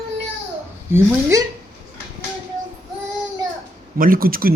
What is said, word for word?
ఏమైంది? మళ్ళీ కుచ్చుకుంది.